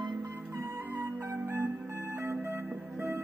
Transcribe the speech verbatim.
(no speech)